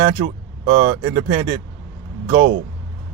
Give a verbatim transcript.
financial uh, independent goal.